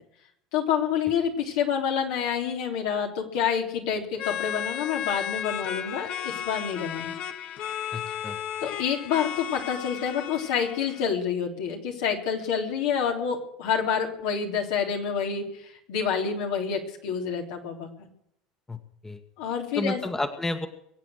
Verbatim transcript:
तो पापा बोलेंगे अरे पिछले बार वाला नया ही है मेरा, तो क्या एक ही टाइप के कपड़े बनाना, मैं बाद में बनवा लूँगा, इस बार नहीं बनाना। अच्छा। तो एक बार तो पता चलता है, बट वो साइकिल चल रही होती है कि साइकिल चल रही है, और वो हर बार वही दशहरे में वही, दिवाली में वही एक्सक्यूज़ रहता पापा का। ओके। और तो फिर ऐस मतलब आपने वो